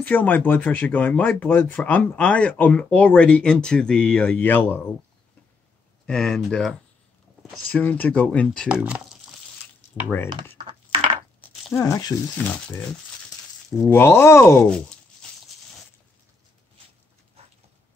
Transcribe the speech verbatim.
feel my blood pressure going. My blood for I'm I am already into the uh, yellow, and uh, soon to go into red. Yeah, actually, this is not bad. Whoa!